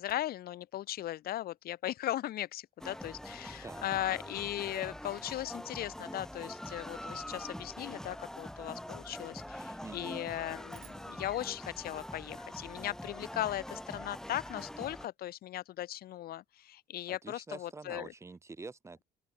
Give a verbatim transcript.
Израиль, но не получилось, да. Вот я поехала в Мексику, да, то есть, Так. а, и получилось интересно, да. То есть, э, вот вы сейчас объяснили, да, как вот у вас получилось. И, Мгм. м, я очень хотела поехать, и меня привлекала эта страна так настолько, то есть меня туда тянуло, и я просто Отличная вот, страна, э очень интересная.